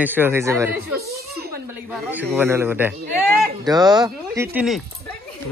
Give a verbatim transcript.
Suruh kerja baru. Suku mana lagi baru? Suku mana lagi baru? Do, titi ni.